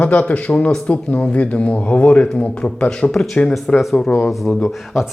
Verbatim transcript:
Нагадати, що в наступному відео говоритимемо про першопричини стресового розладу, а це